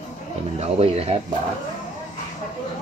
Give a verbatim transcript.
thì mình đổ bi ra hết bỏ.